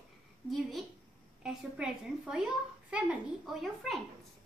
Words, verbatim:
give it as a present for your family or your friends.